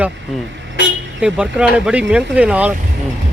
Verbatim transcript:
ਤੇ ਵਰਕਰਾਂ ਨੇ ਬੜੀ ਮਿਹਨਤ ਦੇ ਨਾਲ